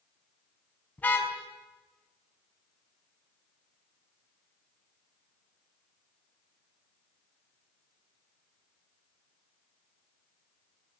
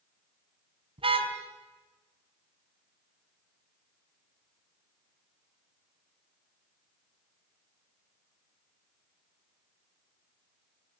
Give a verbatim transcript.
(no speech)